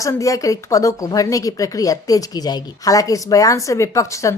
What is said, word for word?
शासन दिया के रिक्त पदों को भरने की प्रक्रिया तेज की जाएगी। हालांकि इस बयान से विपक्ष